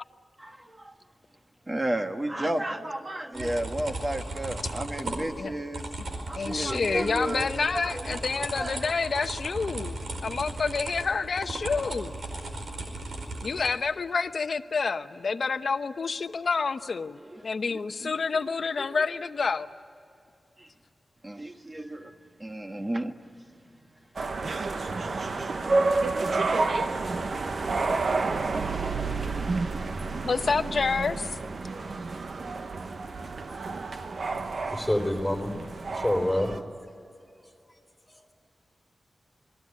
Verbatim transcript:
Yeah, we jumping. Yeah, one fight good. I mean, bitches. And shit, y'all better not. At the end of the day, that's you. A motherfucker hit her, that's you. You have every right to hit them. They better know who she belongs to and be suited and booted and ready to go. Mm. Mm-hmm. What's up, Jers? What's up, big mama? What's up, Rob?